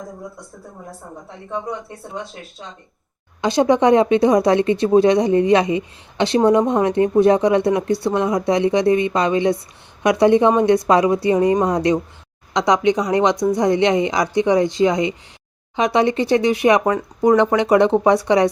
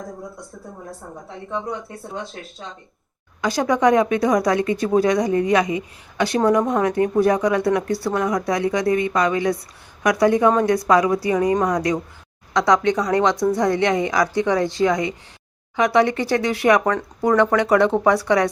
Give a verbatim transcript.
व्रत असलं तर मला सांगा. हरतालिका व्रत हे सर्वात श्रेष्ठ आहे. अशा प्रकारे आपली तर हरतालिकेची पूजा झालेली आहे. अशी मनोभावनेने पूजा कराल तर नक्कीच तुम्हाला हरतालिका देवी पावेलच. हरतालिका म्हणजेच पार्वती आणि महादेव. आता आपली कहाणी वाचून झालेली आहे. आरती करायची आहे. हरतालिकेच्या दिवशी आपण पूर्णपणे कडक उपवास करायचा